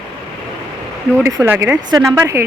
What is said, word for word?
Beautiful ಆಗಿದೆ. So number ಹೇಳಿ.